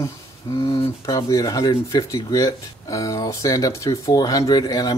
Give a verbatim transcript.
Mm, probably at one hundred fifty grit. Uh, I'll sand up through four hundred, and I'm